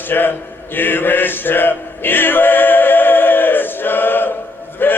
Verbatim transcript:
І вище, і вище.